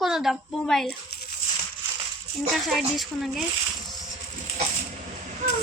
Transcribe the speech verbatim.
కొనుద్దాం mobile ఇంకా side తీసుకున్నాం guys